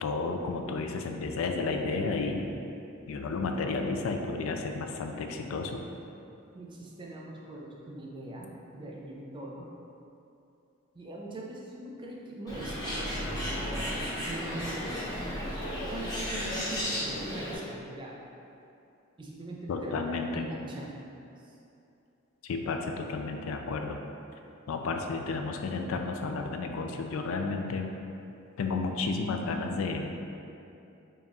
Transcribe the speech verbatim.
todo, como tú dices, empieza desde la idea y, y uno lo materializa y podría ser bastante exitoso. Y existen ambos polos, una idea y alguien en todo. Y eh, muchas veces uno cree que no es suficiente, simplemente consigue que la mente pueda desarrollar y simplemente entrega Totalmente. una charla más. Sí, parce, totalmente de acuerdo. No, parce, tenemos que sentarnos a hablar de negocios. Yo realmente tengo muchísimas ganas de,